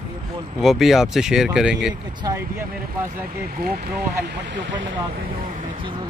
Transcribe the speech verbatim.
वो भी आपसे शेयर करेंगे। एक अच्छा आइडिया मेरे पास है कि गोप्रो हेलमेट के ऊपर लगा के जो मैचेस